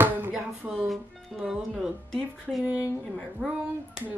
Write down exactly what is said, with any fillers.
Jeg har fået lavet noget deep cleaning in my room med